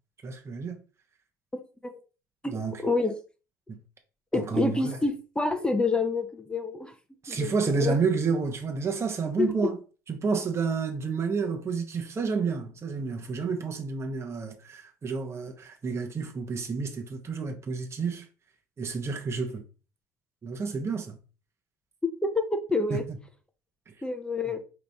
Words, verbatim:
Tu vois ce que je veux dire? Donc, oui. Et, et puis six fois, c'est déjà mieux que zéro. Six fois, c'est déjà mieux que zéro. Tu vois, déjà, ça, c'est un bon point. Tu penses d'une manière positive. Ça, j'aime bien. Ça, j'aime bien. Il ne faut jamais penser d'une manière euh, genre euh, négative ou pessimiste et tout. Toujours être positif et se dire que je peux. Donc, ça, c'est bien, ça. C'est vrai. C'est vrai.